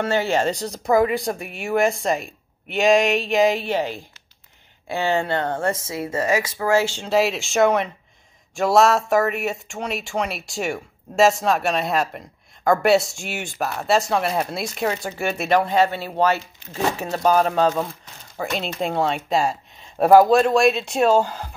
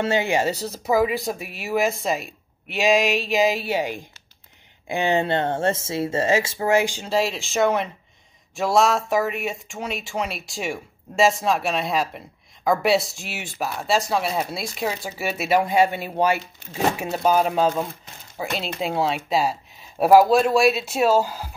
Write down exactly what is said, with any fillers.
there, yeah, this is the produce of the U S A. Yay, yay, yay. And uh, let's see, the expiration date, it's showing July thirtieth, twenty twenty-two. That's not going to happen. Our best used by. That's not going to happen. These carrots are good. They don't have any white gook in the bottom of them or anything like that. If I would have waited till